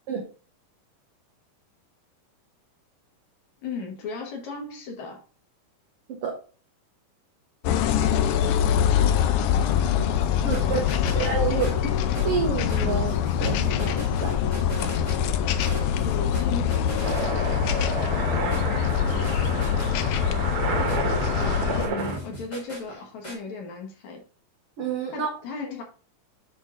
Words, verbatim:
嗯嗯，主要是装饰的。是的。是的，家里有病了。我觉得这个好像有点难猜。嗯，那太长。